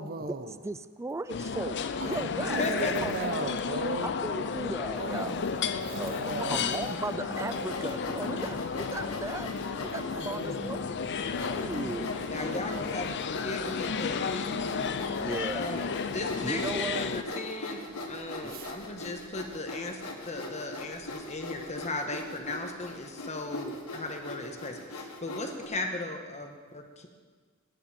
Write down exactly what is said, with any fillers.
That's disgraceful. How can you do that? Come on, Mother Africa. Come on, we got, we got that. We got the father's blessing. Yeah. You know what? I'm gonna just put the answer, the, the answers in here because how they pronounce them is so, how they run it is crazy. But what's the capital of Burkina?